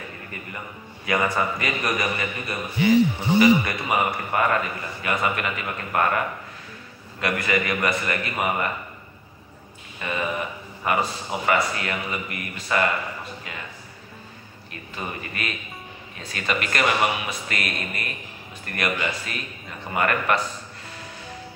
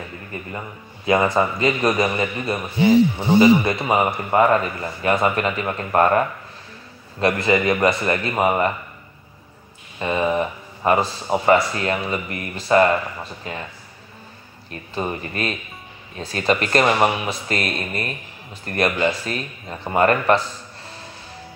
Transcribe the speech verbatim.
Jadi dia bilang jangan sampai, dia juga udah ngeliat juga, maksudnya menunda-nunda itu malah makin parah, dia bilang jangan sampai nanti makin parah, nggak bisa dia bahas lagi, malah eh, harus operasi yang lebih besar maksudnya gitu. Jadi ya kita pikir memang mesti ini mesti diablasi. Nah kemarin pas